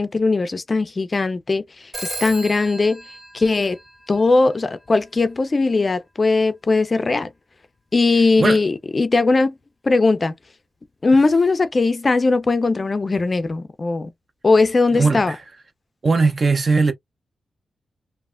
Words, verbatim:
el universo es tan gigante, es tan grande que todo, o sea, cualquier posibilidad puede, puede ser real. Bueno, Y, y te hago una pregunta, más o menos a qué distancia uno puede encontrar un agujero negro o, o ese dónde bueno, estaba. bueno, es que ese es el